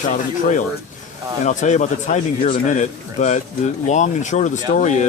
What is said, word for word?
shot on the trail. And I'll tell you about the timing here in a minute, but the long and short of the story is